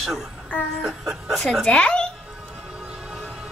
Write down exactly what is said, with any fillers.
soon. Uh, today?